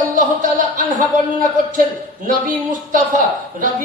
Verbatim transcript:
আল্লাহ তাআলা আনহা বর্ণনা করছেন, নবী মুস্তাফা রবি